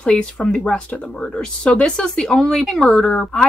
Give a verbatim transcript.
place from the rest of the murders. So this is the only murder I